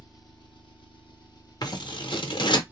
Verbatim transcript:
(no speech)